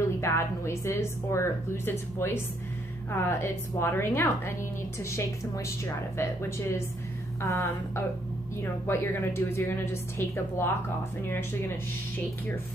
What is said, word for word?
really bad noises or lose its voice, uh, it's watering out, and you need to shake the moisture out of it, which is, um, a, you know, what you're gonna do is you're gonna just take the block off, and you're actually gonna shake your